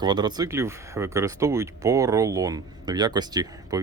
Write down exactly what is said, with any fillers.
квадроциклів використовують поролон в якості повітря.